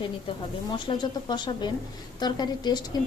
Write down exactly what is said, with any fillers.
নিতে হবে। মশলা যত কষাবেন তরকারির টেস্ট কিন্তু